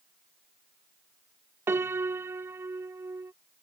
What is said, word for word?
(no speech)